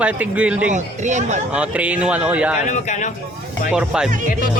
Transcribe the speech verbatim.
pati welding. Oh, three in one. Oh, three in one. Oh, yan. Magkano magkano? four five. Ito